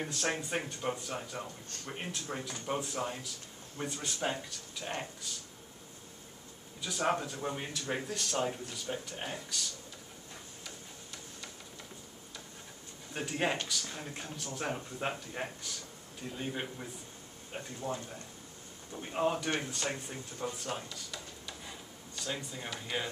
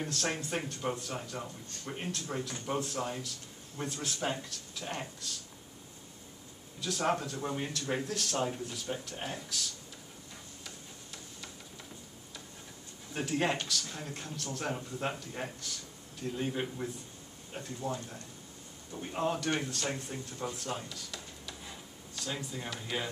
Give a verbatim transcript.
the same thing to both sides, aren't we? We're integrating both sides with respect to x. It just happens that when we integrate this side with respect to x, the dx kind of cancels out with that dx. You leave it with a dy there. But we are doing the same thing to both sides. Same thing over here.